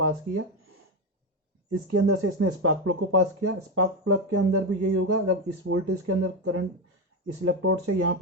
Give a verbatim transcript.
पास किया, इसके अंदर से इसने स्पार्क प्लग को पास किया। स्पार्क प्लग के अंदर भी यही होगा, जब इस वोल्टेज के अंदर करंट इस इलेक्ट्रोड से यहाँ